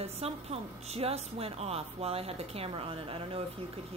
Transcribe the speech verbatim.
The sump pump just went off while I had the camera on it. I don't know if you could hear.